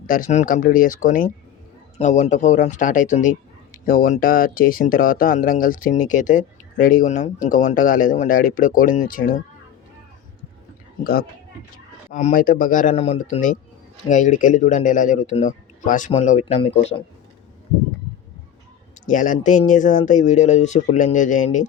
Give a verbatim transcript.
దర్శనం కంప్లీట్ చేసుకొని వంట ప్రోగ్రామ్ స్టార్ట్ అవుతుంది. ఇక వంట చేసిన తర్వాత అందరం కలిసి తిండికి అయితే రెడీగా ఉన్నాం. ఇంకా వంట కాలేదు, మా డాడీ ఇప్పుడే కోడిని తెచ్చాడు. ఇంకా అమ్మ అయితే బగారన్నం వండుతుంది. ఇంకా ఇక్కడికి వెళ్ళి చూడండి ఎలా జరుగుతుందో. ఫాస్ట్ మోడ్లో పెట్టినాం మీకోసం. ఇలా అంతా ఏం చేసేదంతా ఈ వీడియోలో చూసి ఫుల్ ఎంజాయ్ చేయండి.